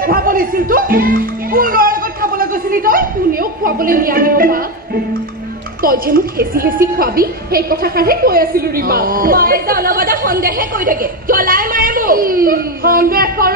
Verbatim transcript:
খুৱাবলিছিল তো কোন ল'ৰাৰ লগত খাবলৈ গৈছিলি তই কোনেও খুৱাবলৈ নিয়া নাই বা তই যে মোক হেচি হেচি খুৱাবি সেই কথাষাৰহে কৈ আছিলো ৰীমা মই যে অলপতে সন্দেহে কৈ থাকে জ্বলাই মাৰে মোক সন্দেহ